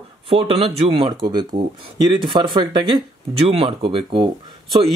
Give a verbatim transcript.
ಫೋಟೋನ ಜೂಮ್ ಮಾಡ್ಕೋಬೇಕು. ಈ ರೀತಿ ಪರ್ಫೆಕ್ಟ್ ಆಗಿ ಜೂಮ್ ಮಾಡ್ಕೋಬೇಕು. ಸೊ